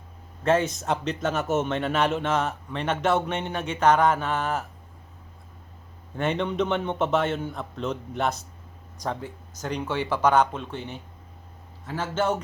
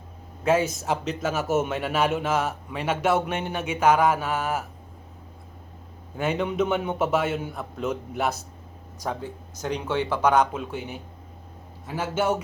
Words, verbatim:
Guys, update lang ako, may nanalo na, may nagdaog na yun na gitara na nahinumduman mo pa ba yun upload last, sabi, si Ringkoy paparapol ko ini. Ang nagdaog